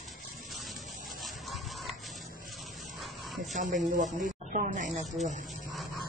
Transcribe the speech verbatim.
Để cho mình luộc đi, rau này là vừa.